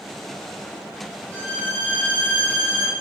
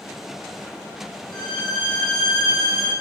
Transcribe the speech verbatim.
(no speech)